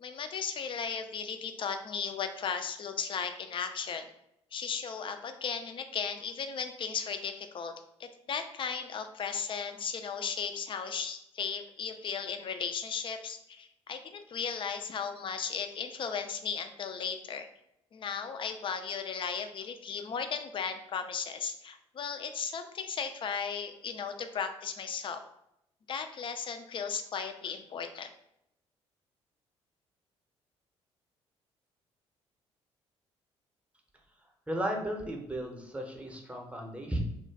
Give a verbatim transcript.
My mother's reliability taught me what trust looks like in action. She showed up again and again, even when things were difficult. It's that kind of presence, you know, shapes how sh- safe you feel in relationships. I didn't realize how much it influenced me until later. Now I value reliability more than grand promises. Well, it's some things I try, you know, to practice myself. That lesson feels quietly important. Reliability builds such a strong foundation.